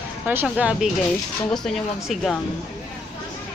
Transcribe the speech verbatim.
Para siyang gabi guys, kung gusto nyo magsigang.